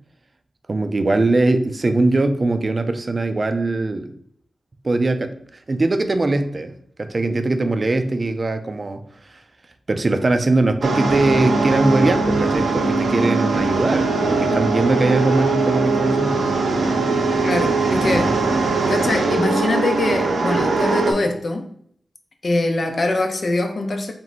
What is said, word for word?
Como que igual, es- según yo, como que una persona igual podría... ca- Entiendo que te moleste, ¿cachai? Que entiendo que te moleste, que diga como... Pero si lo están haciendo no es porque te quieran huevear, pues, ¿cachai? Es porque te quieren ayudar, porque están viendo que hay algo más con lo que estás haciendo. Claro, es que, ¿cachai? Imagínate que, bueno, después de todo esto, eh, la Caro accedió a juntarse